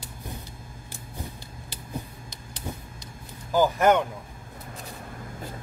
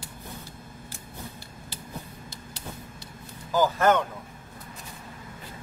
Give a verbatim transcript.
Oh, hell no.